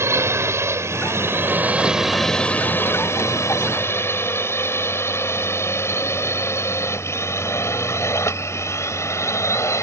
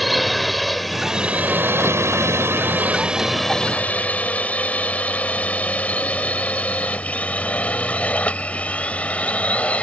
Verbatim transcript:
(no speech)